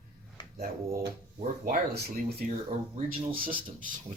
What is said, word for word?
that will work wirelessly with your original systems, with